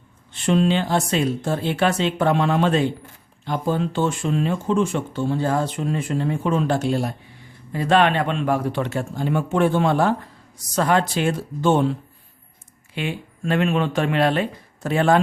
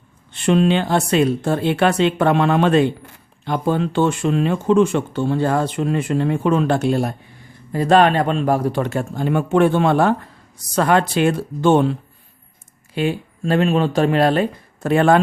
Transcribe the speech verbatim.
शून्य असेल तर एकाच एक प्रमाणामध्ये आपण तो शून्य खोडू शकतो. म्हणजे हा शून्य शून्य मी खोडून टाकलेला आहे. म्हणजे दहाने आपण भाग देऊ थोडक्यात. आणि मग पुढे तुम्हाला सहा छेद दोन हे नवीन गुणोत्तर मिळाले. तर याला